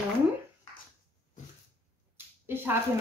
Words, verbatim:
Ich habe hier